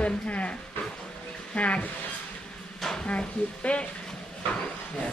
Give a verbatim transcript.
เป็นหาหาหาขีดเป๊ะ